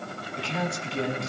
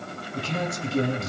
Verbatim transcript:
The chance begins